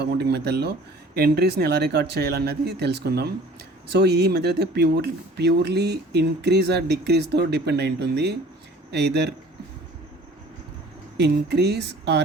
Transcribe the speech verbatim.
Counting మెథడ్లో ఎంట్రీస్ని ఎలా record చేయాలన్నది తెలుసుకుందాం. సో ఈ మెథడ్ అయితే pure purely increase or డిక్రీజ్తో depend అయి ఉంటుంది. Either increase or